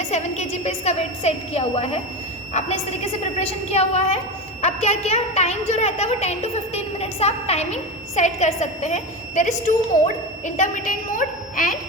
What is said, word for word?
Seven के जी पे इसका वेट सेट किया हुआ है, आपने इस तरीके से प्रिपरेशन किया हुआ है। अब क्या किया, टाइम जो रहता है वो टेन टू फिफ्टीन मिनट्स आप टाइमिंग सेट कर सकते हैं। There is to mode, intermittent mode and